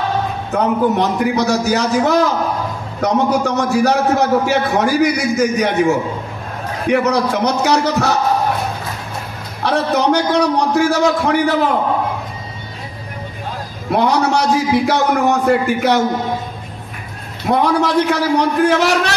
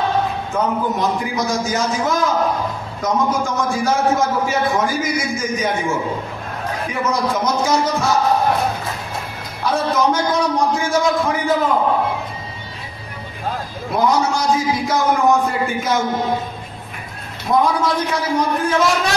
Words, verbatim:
तुमको मंत्री पद दिया तुमको तुम जिले थी गोटे खणी भी दि दिया ये बड़ चमत्कार कथा। अरे तुम्हें कौन मंत्री देव खणी देव मोहन माझी बिकाऊ नुह से टिकाऊ मोहन माझी खाली मंत्री हबार ना